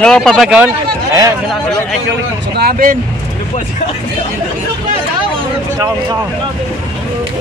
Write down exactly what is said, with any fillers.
Ano pa ba kaon? Ayan, gina ko ay ko sa namin. Lupas. Sakong sakong.